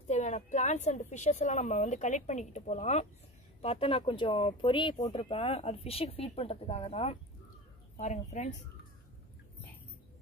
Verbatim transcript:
தேவையான plants and fishes எல்லாம் நம்ம வந்து கலெக்ட் பண்ணிக்கிட்டு போகலாம். பார்த்தா நான் கொஞ்சம் பொரி போட்டிருப்பேன், அது ஃபிஷ்ஷுக்கு ஃபீட் பண்ணுறதுக்காக தான். பாருங்கள் ஃப்ரெண்ட்ஸ்,